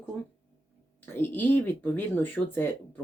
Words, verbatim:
і відповідно, що це